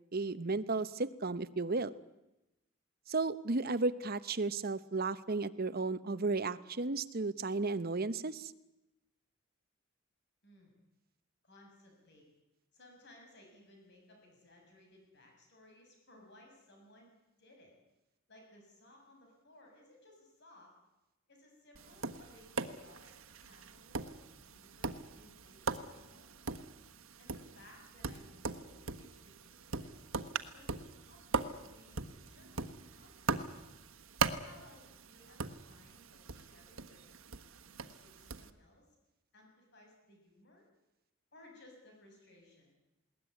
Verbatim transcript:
a mental sitcom, if you will. So, do you ever catch yourself laughing at your own overreactions to tiny annoyances? Mm, constantly. Sometimes I even make up exaggerated backstories for why someone did it. Like the sock on the floor isn't just a sock, it's a symbol of a chaos, confusion, secret misbehavior. And the fact that I know it repeatedly makes me almost a journaling habit. So, do you ever find that sharing your mistakes with someone else amplifies the humor or just the frustration?